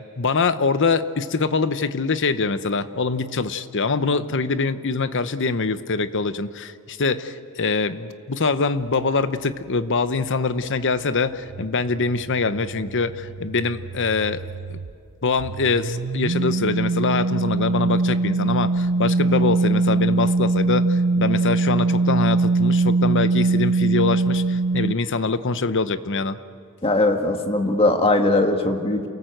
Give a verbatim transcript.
Bana orada üstü kapalı bir şekilde şey diyor mesela. Oğlum git çalış diyor. Ama bunu tabii ki de benim yüzüme karşı diyemiyor yüksek olduğu için. İşte e, bu tarzdan babalar bir tık e, bazı insanların işine gelse de e, bence benim işime gelmiyor. Çünkü benim e, babam e, yaşadığı sürece mesela hayatımın sonuna kadar bana bakacak bir insan, ama başka bir baba olsaydı mesela beni baskılasaydı, ben mesela şu anda çoktan hayata atılmış, çoktan belki istediğim fiziğe ulaşmış, ne bileyim, insanlarla konuşabiliyor olacaktım yani. Ya evet, aslında burada aileler de çok büyük